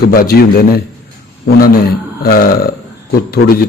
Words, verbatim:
ਕਬਾਜੀ ਹੁੰਦੇ ਨੇ ਉਹਨਾਂ ਨੇ ਕੋਈ ਥੋੜੀ ਜਿਹੀ